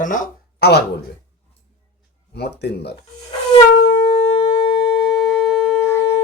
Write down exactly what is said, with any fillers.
নাও, আবার বলবে মোট তিনবার।